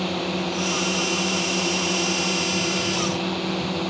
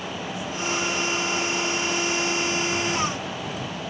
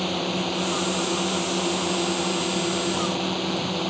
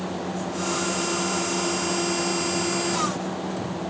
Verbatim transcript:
(no speech)